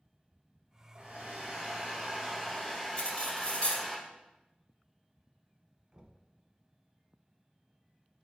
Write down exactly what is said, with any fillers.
(no speech)